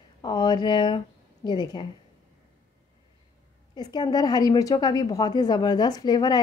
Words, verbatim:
और ये देखें, इसके अंदर हरी मिर्चों का भी बहुत ही ज़बरदस्त फ्लेवर है।